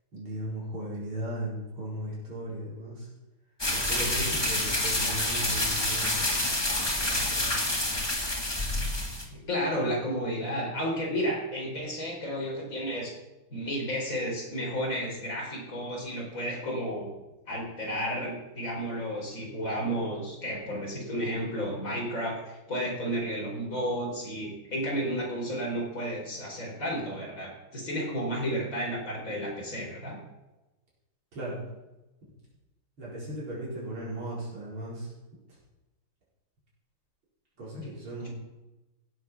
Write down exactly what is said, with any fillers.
digamos, jugabilidad en juegos modo historia y demás. Solo por eso creo que fue muy, muy, Claro, la comodidad. Aunque mira, en P C creo yo que tienes mil veces mejores gráficos y lo puedes como alterar, digámoslo, si jugamos, que por decirte un ejemplo, Minecraft, puedes ponerle los mods y en cambio en una consola no puedes hacer tanto, ¿verdad? Entonces tienes como más libertad en la parte de la P C, ¿verdad? claro, la P C te permite poner mods, además, cosa que yo no.